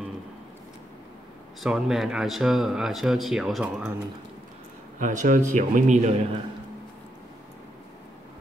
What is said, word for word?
ซอนแมนอาร์เชอร์อาร์เชอร์เขียวสองอันอาร์เชอร์เขียวไม่มีเลยนะฮะ